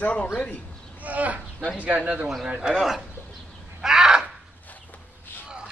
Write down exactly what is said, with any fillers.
out already. Uh, no, he's got another one right there. I know. Ah!